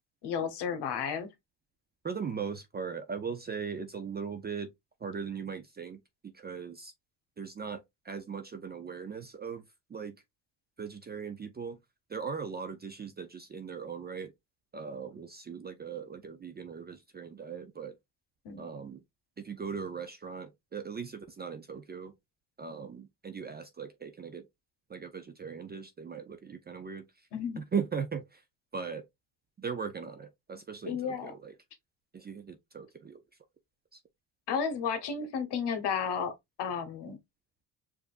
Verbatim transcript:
you'll survive? For the most part, I will say it's a little bit harder than you might think because there's not as much of an awareness of like vegetarian people. There are a lot of dishes that just in their own right uh will suit like a like a vegan or a vegetarian diet, but Mm. um if you go to a restaurant, a- at least if it's not in Tokyo, um and you ask like, "Hey, can I get like a vegetarian dish?" They might look at you kind of weird. But they're working on it, especially in Yeah. Tokyo. Like if you get to Tokyo, you'll be fine. So, I was watching something about um